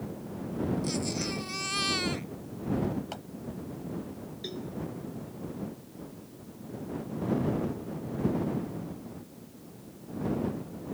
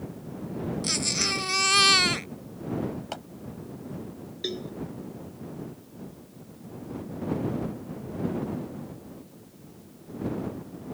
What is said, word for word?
(no speech)